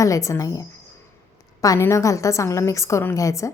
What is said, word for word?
घालायचं नाही आहे. पाणी न घालता चांगलं मिक्स करून घ्यायचं.